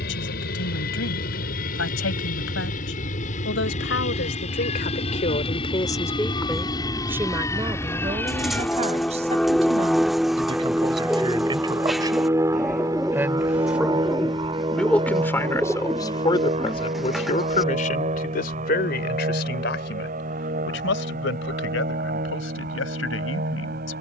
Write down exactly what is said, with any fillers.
is a continuing drink by taking the pledge, or those powders the drink habit cured in Pearson's Weekly, she might now be wailing in her pouch that the composer interruption. And from home, we will confine ourselves for the present with your permission to this very interesting document, which must have been put together and posted yesterday evening.